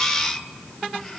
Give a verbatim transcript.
(no speech)